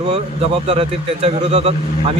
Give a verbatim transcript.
सर्व जबाबदार राहतील त्यांच्या विरोधात आम्ही